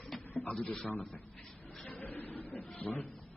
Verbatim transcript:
I'll do the sound effect. What?